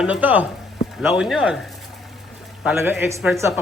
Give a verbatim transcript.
Ano to? La Union. Talagang expert sa